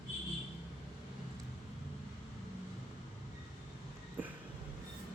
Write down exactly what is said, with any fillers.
(no speech)